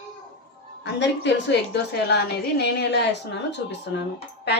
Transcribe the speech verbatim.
అందరికీ తెలుసు ఎగ్ దోశ ఎలా అనేది, నేను ఎలా వేస్తున్నానో చూపిస్తున్నాను. ప్యాన్